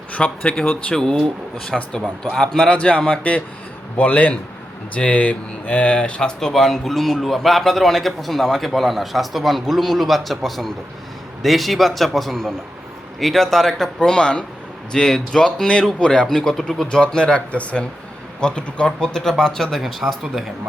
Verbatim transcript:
সব থেকে হচ্ছে ও স্বাস্থ্যবান। তো আপনারা যে আমাকে বলেন যে স্বাস্থ্যবান গুলুমুলু, আপনাদের অনেকে পছন্দ, আমাকে বলা না, স্বাস্থ্যবান গুলুমুলু বাচ্চা পছন্দ, দেশি বাচ্চা পছন্দ না। এটা তার একটা প্রমাণ যে যত্নের উপরে আপনি কতটুকু যত্নে রাখতেছেন, কতটুকু। আর প্রত্যেকটা বাচ্চা দেখেন, স্বাস্থ্য দেখেন।